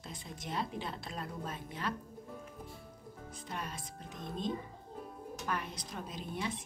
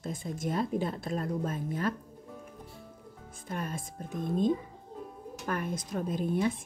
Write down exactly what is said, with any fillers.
teh saja, tidak terlalu banyak. Setelah seperti ini, pie stroberinya